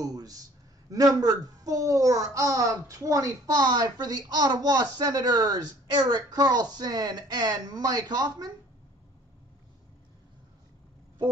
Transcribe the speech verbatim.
Numbered four of twenty-five for the Ottawa Senators, Erik Karlsson and Mike Hoffman.